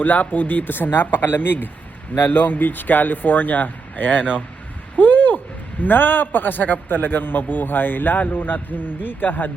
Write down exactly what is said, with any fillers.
Mula po dito sa napakalamig na Long Beach, California. Ayan o. Woo! Napakasarap talagang mabuhay, lalo na't hindi ka